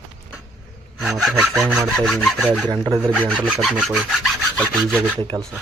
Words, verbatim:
ಮತ್ತು ಹೆಚ್ಚು ಹೆಂಗೆ ಮಾಡ್ತಾಯಿದ್ದೀನಿ ಈ ಥರ ಗ್ರೈಂಡರ್ ಇದ್ರೆ ಗ್ರೈಂಡ್ರಲ್ಲಿ ಕಟ್ ಮಾಡ್ಕೊಳ್ಳಿ, ಸ್ವಲ್ಪ ಈಸಿ ಆಗುತ್ತೆ ಕೆಲಸ.